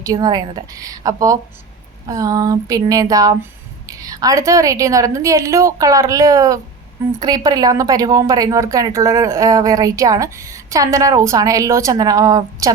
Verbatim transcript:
എന്ന് പറയുന്നത്. അപ്പോൾ പിന്നെ ഇതാ അടുത്ത വെറൈറ്റി എന്ന് പറയുന്നത് യെല്ലോ കളറിൽ ക്രീപ്പർ ഇല്ലാവുന്ന പരിഭവം പറയുന്നവർക്ക് വേണ്ടിയിട്ടുള്ളൊരു വെറൈറ്റിയാണ് ചന്ദന റോസാണ്. യെല്ലോ ചന്ദന